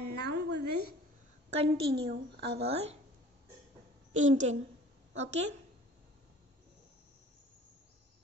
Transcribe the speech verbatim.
And now we will continue our painting. Okay.